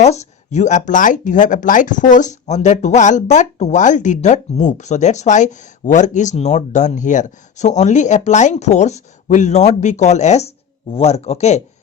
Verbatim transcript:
because you applied you have applied force on that wall, but wall did not move. So that's why work is not done here. So only applying force will not be called as work. Okay,